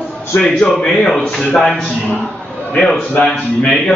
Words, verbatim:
所以就没有持单期，没有持单期，每一个